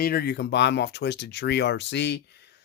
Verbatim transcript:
You can buy them off Twisted Tree R C.